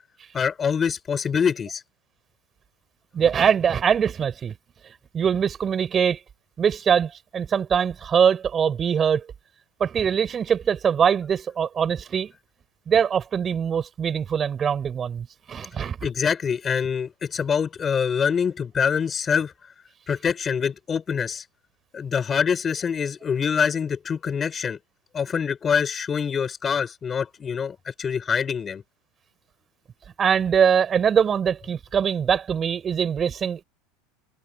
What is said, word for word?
are always possibilities. Yeah, and and it's messy. You'll miscommunicate, misjudge, and sometimes hurt or be hurt. But the relationships that survive this ho- honesty, they're often the most meaningful and grounding ones. Exactly, and it's about uh, learning to balance self protection with openness. The hardest lesson is realizing the true connection often requires showing your scars, not, you know, actually hiding them. And uh, another one that keeps coming back to me is embracing